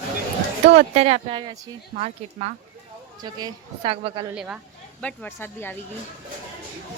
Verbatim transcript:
તો અત્યારે આપણે આવ્યા છીએ માર્કેટમાં, જો કે શાક બકાલો લેવા, બટ વરસાદ બી આવી ગઈ.